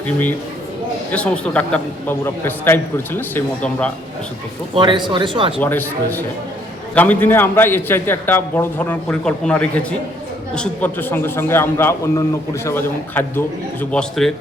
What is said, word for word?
কৃমি যে সমস্ত ডাক্তারবাবুরা প্রেসক্রাইব করেছিলেন সেই মতো আমরা ওষুধপত্র ওআরএস ওআরএসও আছে ওআরএস রয়েছে। আগামী দিনে আমরা এর চাইতে একটা বড় ধরনের পরিকল্পনা রেখেছি। ওষুধপত্রের সঙ্গে সঙ্গে আমরা অন্য অন্য পরিষেবা যেমন খাদ্য, কিছু বস্ত্রের